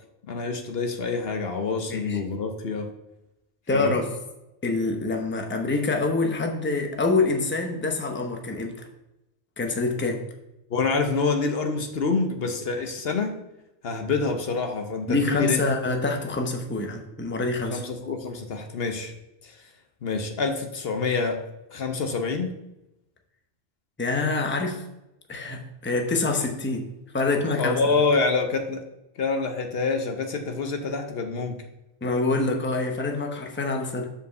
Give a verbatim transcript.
انا قشطة دايس في اي حاجة، عواصم، ماشي. جغرافيا. معلومات. تعرف ال... لما أمريكا أول حد أول إنسان داس على القمر كان إمتى؟ كان سنة كام؟ وانا عارف ان هو نيل ارمسترونج، بس إيه السنة؟ ههبدها بصراحة، فانت دي اديني رينج. خمسة تحت وخمسة فوق، يعني المرة دي خمسة خمسة. فوق وخمسة تحت، ماشي. ماشي، ألف وتسعمية وخمسة وسبعين. يا عارف. آه، تسعة وستين، فرقت معاك كام سنة. اه يعني لو كانت، كان أنا ما لحقتهاش، لو كانت ستة فوق ستة تحت كانت ممكن. ما بقول لك اه هي فرقت معاك حرفيا على سنة.